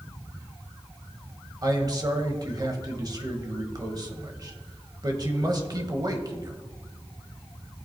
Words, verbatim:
I am sorry to have to disturb your repose so much, but you must keep awake, you know.